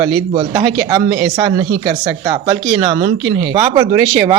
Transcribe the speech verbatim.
वलीद बोलता है कि अब मैं ऐसा नहीं कर सकता, बल्कि ये नामुमकिन है। वहाँ पर दुरेश